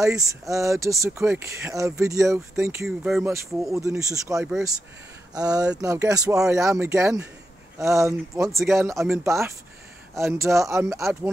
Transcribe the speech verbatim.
Guys, uh, just a quick uh, video. Thank you very much for all the new subscribers. Uh, now guess where I am again. Um, once again, I'm in Bath, and uh, I'm at one